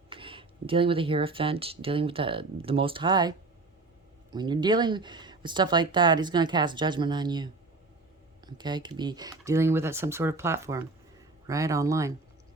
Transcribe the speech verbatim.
dealing with the Hierophant, dealing with the, the Most High. When you're dealing with stuff like that, he's going to cast judgment on you. Okay? Could be dealing with some sort of platform, right? Online.